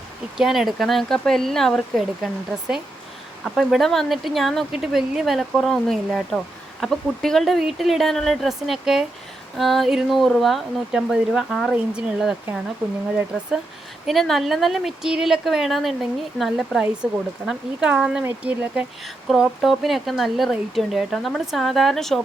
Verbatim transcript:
ഇരിക്കാൻ എടുക്കണം. ഞങ്ങൾക്ക് അപ്പോൾ എല്ലാവർക്കും എടുക്കണം ഡ്രസ്സേ. അപ്പോൾ ഇവിടെ വന്നിട്ട് ഞാൻ നോക്കിയിട്ട് വലിയ വിലക്കുറവൊന്നും ഇല്ല കേട്ടോ. അപ്പോൾ കുട്ടികളുടെ വീട്ടിലിടാനുള്ള ഡ്രസ്സിനൊക്കെ ഇരുന്നൂറ് രൂപ നൂറ്റമ്പത് രൂപ ആ റേഞ്ചിനുള്ളതൊക്കെയാണ് കുഞ്ഞുങ്ങളുടെ ഡ്രസ്സ്. പിന്നെ നല്ല നല്ല മെറ്റീരിയലൊക്കെ വേണമെന്നുണ്ടെങ്കിൽ നല്ല പ്രൈസ് കൊടുക്കണം. ഈ കാണുന്ന മെറ്റീരിയലൊക്കെ ക്രോപ്പ് ടോപ്പിനൊക്കെ നല്ല റേറ്റ് ഉണ്ട് കേട്ടോ. നമ്മൾ സാധാരണ ഷോപ്പ്